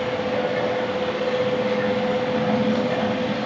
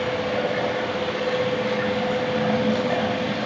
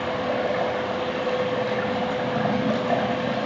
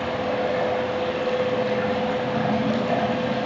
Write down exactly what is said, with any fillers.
(no speech)